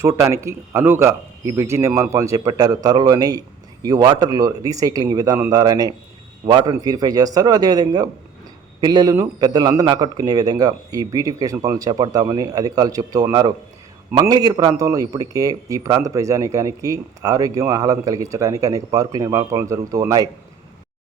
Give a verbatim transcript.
చూడటానికి అనువుగా ఈ బ్రిడ్జి నిర్మాణ పనులు చేపట్టారు. త్వరలోనే ఈ వాటర్లో రీసైక్లింగ్ విధానం ద్వారానే వాటర్ని ప్యూరిఫై చేస్తారు. అదేవిధంగా పిల్లలను పెద్దలందరినీ ఆకట్టుకునే విధంగా ఈ బ్యూటిఫికేషన్ పనులు చేపడతామని అధికారులు చెప్తూ ఉన్నారు. మంగళగిరి ప్రాంతంలో ఇప్పటికే ఈ ప్రాంత ప్రజానీకానికి ఆరోగ్యం ఆహ్లాదం కలిగించడానికి అనేక పార్కుల నిర్మాణ పనులు జరుగుతూ ఉన్నాయి.